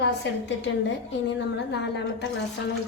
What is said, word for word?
Class എടുത്തിട്ടുണ്ട്. ഇനി നമ്മൾ നാലാമത്തെ ക്ലാസ്സാണ്